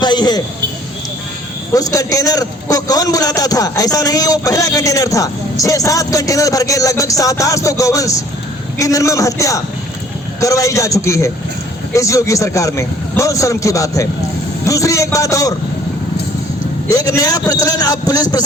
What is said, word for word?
आई है। उस कंटेनर को कौन बुलाता था? ऐसा नहीं वो पहला कंटेनर था। छह सात कंटेनर भर के लगभग सात आठ सौ गौवंश की निर्मम हत्या करवाई जा चुकी है इस योगी सरकार में। बहुत शर्म की बात है। दूसरी एक बात और, एक नया प्रचलन अब पुलिस